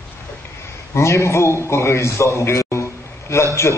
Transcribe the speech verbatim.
Nhiệm vụ của người dọn đường là chuẩn